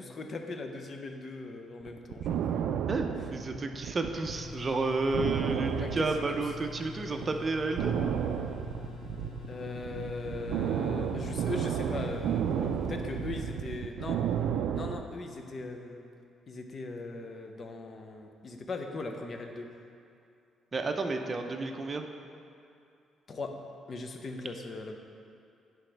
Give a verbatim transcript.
Se retaper la deuxième L deux euh, en même temps. Ils ont qui ça tous? Genre euh, Lucas, Malo, Totim et tout, ils ont tapé la L deux? Euh. Je sais, je sais pas. Euh, Peut-être que eux ils étaient. Non, non, non, eux ils étaient. Euh, ils étaient euh, dans. Ils étaient pas avec nous à la première L deux. Mais attends, mais t'es en deux mille combien? trois. Mais j'ai sauté une classe euh, là.